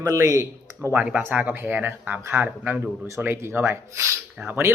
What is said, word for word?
มันเลยเมื่อวานที่บาร์ซ่าก็แพ้นะตามคาดเลยผมนั่งดูดูโซเลสยิงเข้าไปนะครับวันนี้